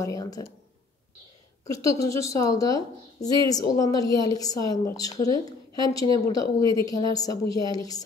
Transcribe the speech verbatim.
variantı. qırx doqquzuncu sualda zeyriz olanlar yəlik sayılmır çıxırıq. Həmçinin burada ol edəkələrsə bu yəlik